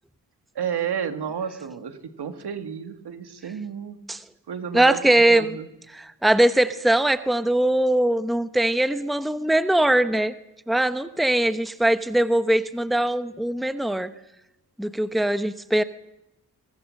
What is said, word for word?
É, nossa, eu fiquei tão feliz. Eu falei, Senhor, que coisa Nossa, que maravilhosa. a decepção é quando não tem, eles mandam um menor, né? Tipo, ah, não tem, a gente vai te devolver e te mandar um, um menor do que o que a gente espera.